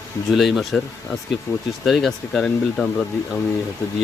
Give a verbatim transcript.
জুলাই মাসের আজকে পঁচিশ তারিখ। আজকে কারেন্ট বিলটা আমরা আমি হয়তো দিয়ে